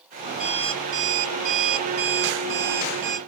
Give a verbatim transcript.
(no speech)